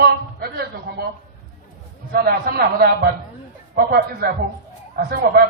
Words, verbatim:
Ebe ezo kombo. Sala samna mada ban. Bakwa Israel asem oba